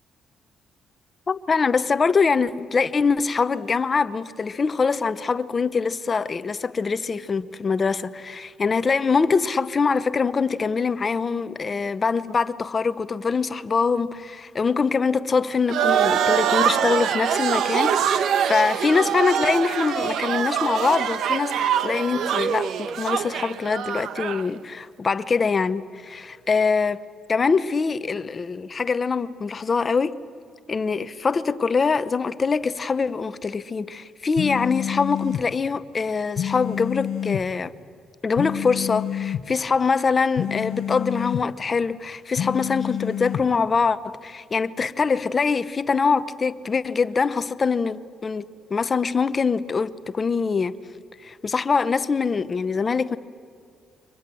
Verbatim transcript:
آه، فعلا. بس برضو يعني تلاقي ان اصحاب الجامعة مختلفين خالص عن صحابك وانتي لسه لسه بتدرسي في في المدرسة. يعني هتلاقي ممكن صحاب فيهم على فكرة ممكن تكملي معاهم آه، بعد بعد التخرج وتفضلي مصاحباهم. آه، ممكن كمان تتصادفي انكم انتوا الاتنين تشتغلوا في نفس المكان. ففي ناس فعلا تلاقي ان احنا ما كملناش مع بعض، وفي ناس تلاقي ان انتي لا، انتوا لسه اصحابك لغاية دلوقتي و- وبعد كده يعني. آه كمان في ال- الحاجة اللي أنا ملاحظاها قوي، إن في فترة الكلية زي ما قلت لك الصحاب بيبقوا مختلفين. في يعني صحاب ممكن تلاقيه آه، صحاب جابولك آه، جابولك فرصة. في صحاب مثلا آه، بتقضي معاهم وقت حلو. في صحاب مثلا كنتوا بتذاكروا مع بعض. يعني بتختلف، هتلاقي في تنوع كتير كبير جدا، خاصة إن إن مثلا مش ممكن تقول- تكوني مصاحبة ناس من يعني زمالك